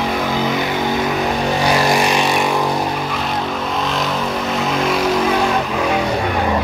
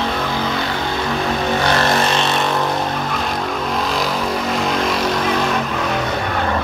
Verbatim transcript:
(no speech)